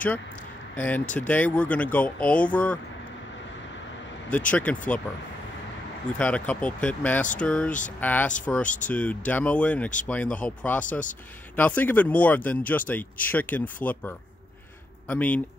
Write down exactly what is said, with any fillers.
And today we're going to go over the chicken flipper. We've had a couple pit masters ask for us to demo it and explain the whole process. Now think of it more than just a chicken flipper. I mean,